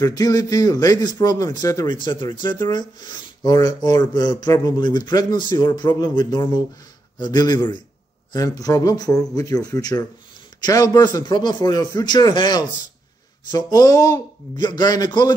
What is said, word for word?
fertility, ladies' problem, et cetera, et cetera, et cetera, or or uh, probably with pregnancy, or a problem with normal uh, delivery, and problem for with your future childbirth, and problem for your future health. So all gynecology